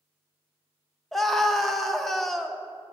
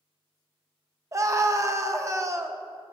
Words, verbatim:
(no speech)